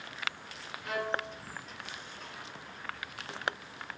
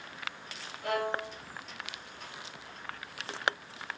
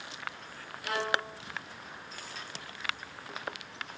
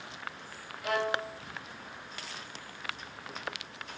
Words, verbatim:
(no speech)